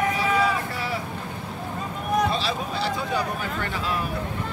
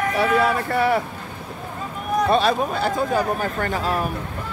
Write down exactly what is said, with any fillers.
Love you, Annika. Oh, I, I told you I brought my friend um